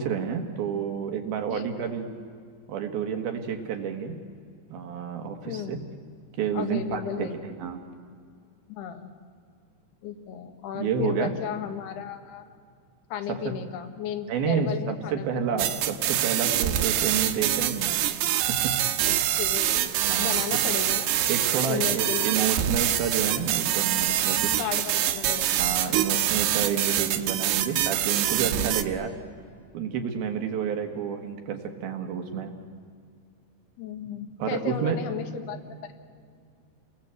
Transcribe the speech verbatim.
रहे हैं, तो एक बार ऑडी का भी ऑडिटोरियम का भी चेक कर लेंगे ऑफिस से कि उस दिन पानी थे कि नहीं। हाँ हाँ ठीक है। और ये हो फिर गया बचा हमारा खाने सबसे पीने का मेन नहीं नहीं फेयरवेल में सबसे खाना पहला पीना सबसे पहला प्रेजेंटेशन बनाना पड़ेगा, एक थोड़ा सीनियर के लिए इमोशनल सा जो है ना एकदम मोटिव कार्ड बनाना पड़ेगा। हाँ इमोशनल सा इन्विटेशन बनाएंगे ताकि उनको भी अच्छा लगे यार, उनकी कुछ मेमोरीज वगैरह को हिंट कर सकते हैं हम लोग उसमें। हम्म, हम्म। और कैसे उसमें उन्होंने हमें शुरुआत में